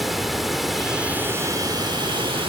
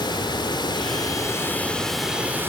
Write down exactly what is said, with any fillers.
(no speech)